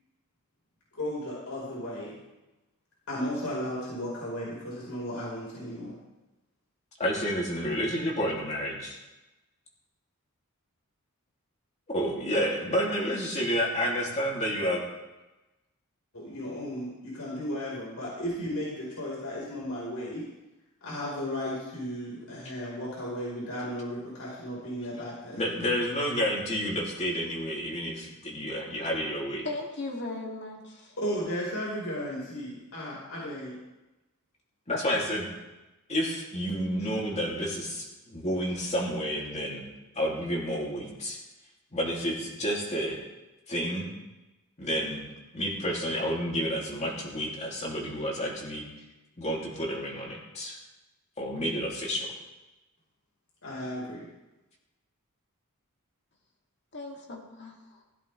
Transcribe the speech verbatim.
go the other way, I'm also allowed to walk away because it's not what I want anymore. Are you saying this in a relationship or in a marriage? Oh, yeah. But in a relationship, I understand that you are your own, you can do whatever. But if you make the choice that it's not my way, I have the right to uh, walk away without no repercussion of being a bad person. There, there is no guarantee you'd have stayed anyway, even if you, you had it your way. Thank you very much. Oh, there's no guarantee. Ah, I mean. That's why I said, if you know that this is going somewhere, then I'll give you more weight. But if it's just a thing, then me personally, I wouldn't give it as much weight as somebody who has actually gone to put a ring on it or made it official. I agree. Thanks, Papa.